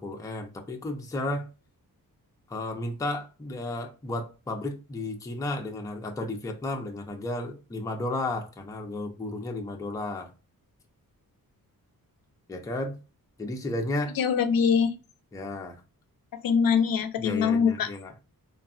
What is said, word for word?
sepuluh M, tapi aku bisa uh, minta da- buat pabrik di Cina dengan har- atau di Vietnam dengan harga lima dolar karena harga buruhnya lima dolar, ya kan? Jadi setidaknya Jauh lebih ya saving money ya ya ketimbang ya ya buka. ya